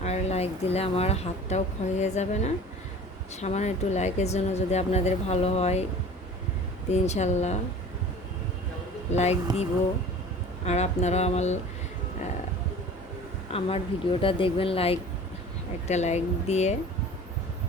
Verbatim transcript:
আর like দিলে আমার হাতটাও ক্ষয় হয়ে যাবে না। সামান্য একটু লাইকের জন্য যদি আপনাদের ভালো হয় তো ইনশাল্লাহ লাইক দিব। আর আপনারা আমার আমার ভিডিওটা দেখবেন লাইক একটা লাইক দিয়ে।